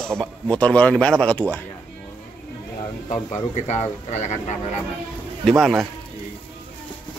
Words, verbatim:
Mau tahun baru di mana Pak Ketua? Ya, mau tahun baru kita rayakan rame-rame. Di mana?